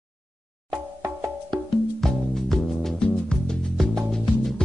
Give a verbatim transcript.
(no speech)